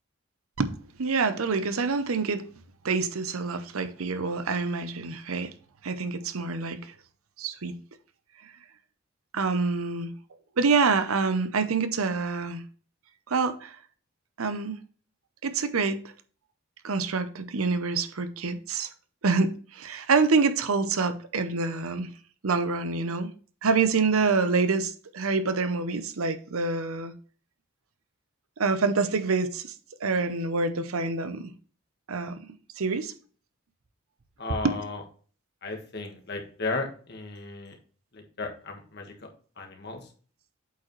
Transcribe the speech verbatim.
Yeah, totally. Because I don't think it tastes a lot like beer. Well, I imagine, right? I think it's more like sweet. Um, but yeah, um, I think it's a well, um, it's a great constructed universe for kids, but I don't think it holds up in the long run. You know, have you seen the latest Harry Potter movies, like the uh, Fantastic Beasts and Where to Find Them um, series? Uh, I think like they're uh, like they're um, magical animals,